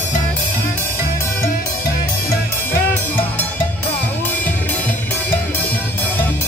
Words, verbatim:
(no speech)